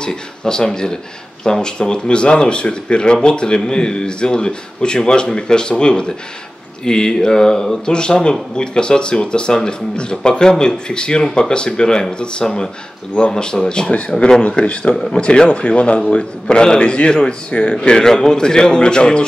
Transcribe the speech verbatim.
на самом деле. Потому что вот мы заново все это переработали, мы сделали очень важные, мне кажется, выводы. И э, то же самое будет касаться и вот остальных материалов. Пока мы фиксируем, пока собираем. Вот это самая главная наша задача. Ну, то есть огромное количество материалов, его надо будет проанализировать, да, переработать, опубликовать.